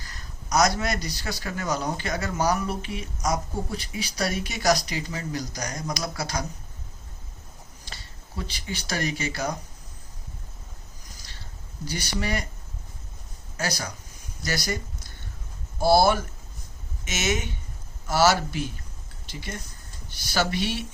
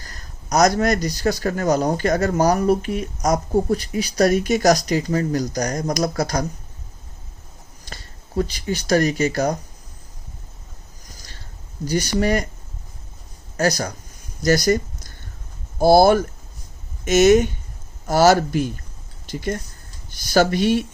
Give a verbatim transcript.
आज मैं डिस्कस करने वाला हूं कि अगर मान लो कि आपको कुछ इस तरीके का स्टेटमेंट मिलता है, मतलब कथन कुछ इस तरीके का, जिसमें ऐसा जैसे ऑल ए आर बी, ठीक है, सभी